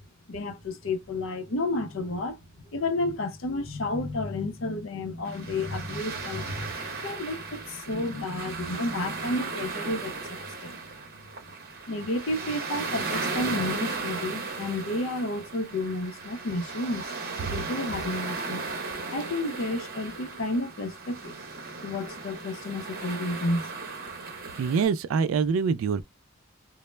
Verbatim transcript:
They have to stay polite no matter what. Even when customers shout or insult them or they abuse them, they make it so bad, you know, that kind of pressure is exhausting. Negative feedback affects them emotionally, and they are also humans, not machines. They do have emotions. I think there should be kind of respect towards the customer support agents. Yes, I agree with your